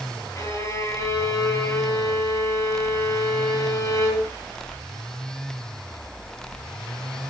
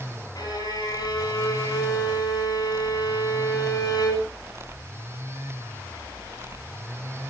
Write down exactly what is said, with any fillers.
(no speech)